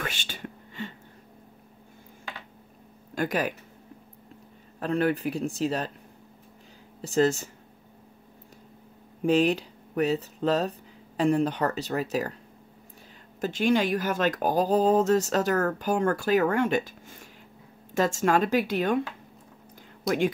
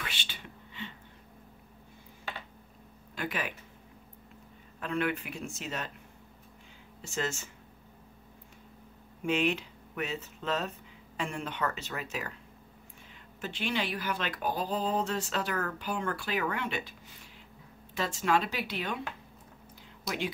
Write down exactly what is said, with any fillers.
squished. Okay. I don't know if you can see that. It says, made with love, and then the heart is right there. But Gina, you have like all this other polymer clay around it. That's not a big deal. What you